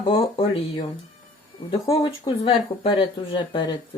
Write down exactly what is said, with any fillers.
або олію. В духовочку зверху перед уже перед